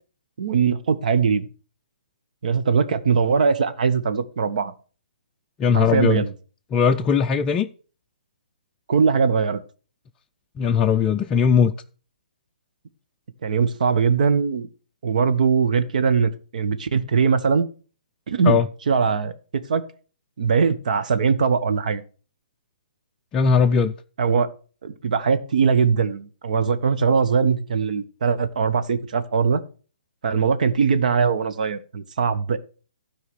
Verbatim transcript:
ونحط حاجات جديده. يعني مثلا الترابيزات كانت مدوره، قالت لا عايزه ترابيزات مربعه. يا نهار حرفيا ابيض. بجد. غيرت كل حاجه تاني؟ كل حاجه اتغيرت. يا نهار ابيض، ده كان يوم موت. كان يوم صعب جدا. وبرضه غير كده ان إن بتشيل تري مثلا، اه. تشيله على كتفك، بقيت بتاع سبعين طبق ولا حاجه. يا نهار ابيض. هو بيبقى حاجات تقيله جدا. هو صغير- كنت شغال وانا صغير، ممكن كان من ثلاث او اربع سنين كنت شغال في الحوار ده. فالموضوع كان تقيل جدا عليا وانا صغير، كان صعب.